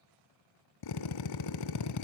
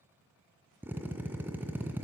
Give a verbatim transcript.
(no speech)